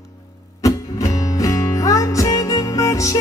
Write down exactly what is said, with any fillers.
Haunting in my chest.